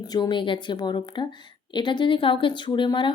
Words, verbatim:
জমে গেছে বরফটা। এটা যদি কাউকে ছুঁড়ে মারা